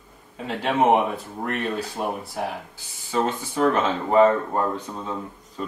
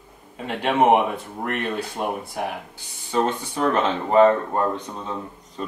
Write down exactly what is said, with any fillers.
And the demo of it's really slow and sad. So what's the story behind it? Why why were some of them so